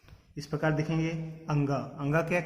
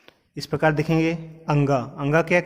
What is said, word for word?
इस प्रकार दिखेंगे अंगा। अंगा क्या